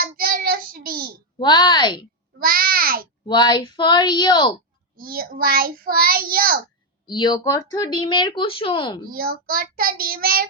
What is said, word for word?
jealously. Y. Y. Y for yolk. Y for yolk. Yolk অর্থ ডিমের কুসুম. Yolk অর্থ ডিমের